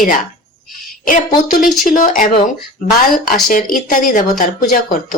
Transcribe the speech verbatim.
এরা এরা পৌত্তলিক ছিল এবং বাল, আশের ইত্যাদি দেবতার পূজা করত।